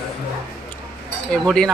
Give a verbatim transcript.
এই ভুটি